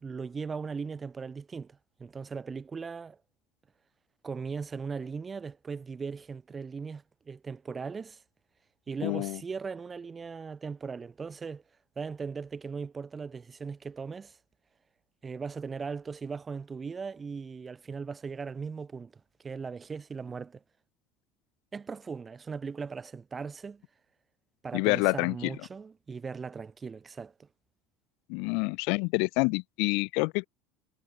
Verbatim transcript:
lo lleva a una línea temporal distinta. Entonces la película comienza en una línea, después diverge en tres líneas eh, temporales y luego Mm, cierra en una línea temporal. Entonces da a entenderte que no importa las decisiones que tomes, eh, vas a tener altos y bajos en tu vida y al final vas a llegar al mismo punto, que es la vejez y la muerte. Es profunda, es una película para sentarse, y para verla pensar tranquilo. mucho y verla tranquilo, exacto. Mm, suena interesante y, y creo que